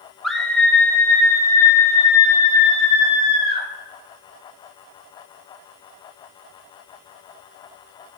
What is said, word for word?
(no speech)